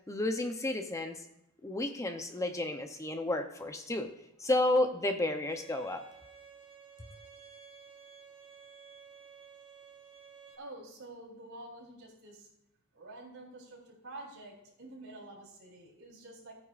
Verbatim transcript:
losing citizens weakens legitimacy in workforce too, so the barriers go up. Oh, so the wall wasn't just this random constructed project in the middle of a city. It was just like